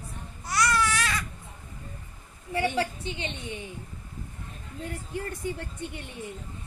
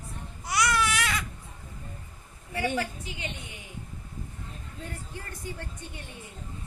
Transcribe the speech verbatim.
मेरे बच्ची के लिए, मेरे क्यूट सी बच्ची के लिए।